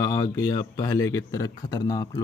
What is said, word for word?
आ गया पहले की तरह खतरनाक।